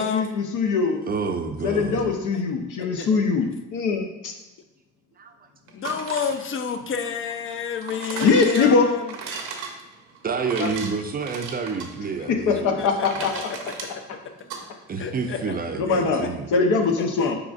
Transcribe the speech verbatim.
will sue you. Oh, God. Let the devil sue you. She will sue you. Mm. Don't want to carry you. That you go so enter replay. You feel like no matter. Tell the devil sue you.